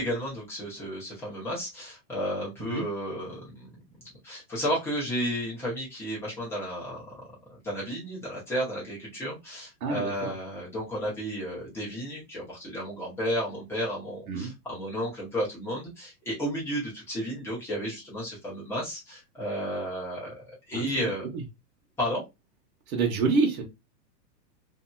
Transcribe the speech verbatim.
également donc ce ce ce fameux mas, heu, un peu, Mmh mh. hem, faut savoir que j'ai une famille qui est vachement dans la dans la vigne, dans la terre, dans l'agriculture, Ah d'accord. heu, donc on avait, heu, des vignes qui appartenaient à mon grand-père, à mon père, à mon Mmh mh. à mon oncle, un peu à tout le monde et au milieu de toutes ces vignes, donc il y avait justement ce fameux mas, heu Ah ça et doit être heu joli. pardon? Ça doit être joli ce